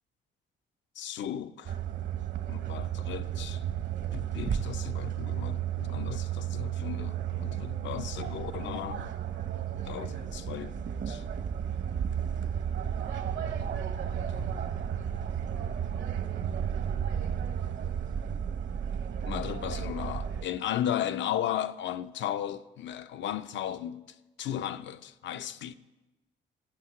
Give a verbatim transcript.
Zug Madrid. Wie gebe ich das hier bei Google mal an, dass ich das direkt finde? Madrid, Barcelona, tausendzweihundert. Madrid, Barcelona. In under an hour on one thousand two hundred high speed.